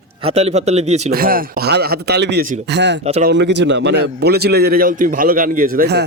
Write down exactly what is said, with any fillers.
হাতালি ফাতালি দিয়েছিল, হাতে তালি দিয়েছিল, তাছাড়া অন্য কিছু না, মানে বলেছিল যে রেজাউল তুমি ভালো গান গেয়েছো, তাই তো?